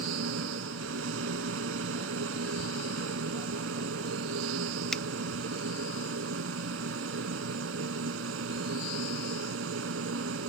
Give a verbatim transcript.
(no speech)